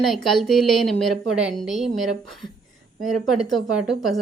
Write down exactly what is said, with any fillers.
కల్తీ లేని మిరప్పొడి అండి. మిరప్ప మిరప్పొడితో పాటు పసుపు